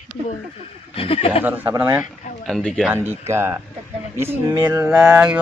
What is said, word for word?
Andika. Siapa namanya? Andika. Andika. Bismillahirrahmanirrahim.